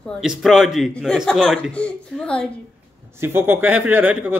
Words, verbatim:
Explode. Explode, não explode. Explode. Se for qualquer refrigerante que eu